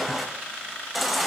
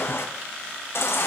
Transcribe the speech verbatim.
(no speech)